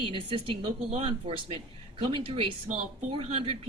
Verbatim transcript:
in assisting local law enforcement combing through a small four hundred